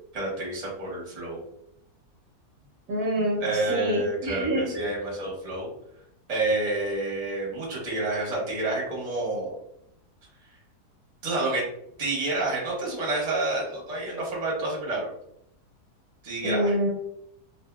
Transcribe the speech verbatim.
Karating sa polar flow. Mm, sí. Eh, claro que sí, hay demasiado flow. Eh, mucho tigraje, o sea, tigraje como, tú sabes lo que es tigraje, ¿no te suena esa, no, no hay una forma de tú asimilarlo? Tigraje. Mm,